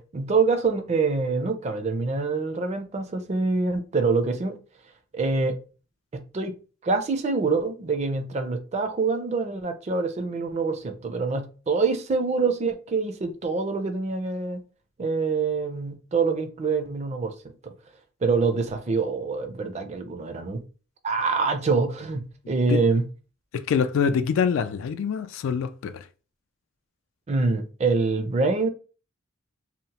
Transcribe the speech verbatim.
En todo caso, eh, nunca me terminé el Repentance así entero. Lo que sí, eh, estoy casi seguro de que mientras lo estaba jugando en el archivo apareció el mil uno por ciento, pero no estoy seguro si es que hice todo lo que tenía que, eh, todo lo que incluye el mil uno por ciento. Pero los desafíos, es verdad que algunos eran un cacho. Te- Eh, Es que los donde te quitan las lágrimas son los peores. mm, el Brain.